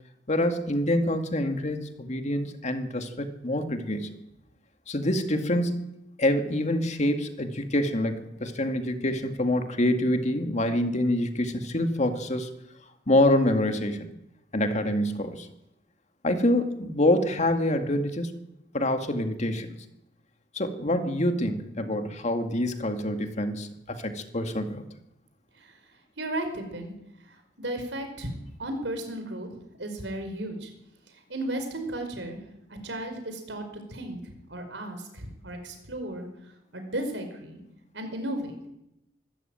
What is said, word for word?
whereas Indian culture encourages obedience and respect more criticism. So this difference ev- even shapes education. Like Western education promote creativity, while Indian education still focuses more on memorization and academic scores. I feel both have their advantages but also limitations. So, what do you think about how these cultural difference affects personal growth? You're right, Dipin. The effect on personal growth is very huge. In Western culture, a child is taught to think or ask or explore or disagree and innovate.